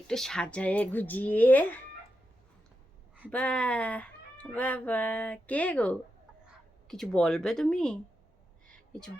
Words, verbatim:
একটু সাজায়ে গুজিয়ে। বাহ বাবা, কে গো? কিছু বলবে তুমি? কিছু